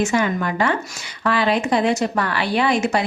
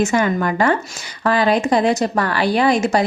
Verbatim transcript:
తీసాను అనమాట. ఆ రైతుకి అదే చెప్పా, అయ్యా ఇది పది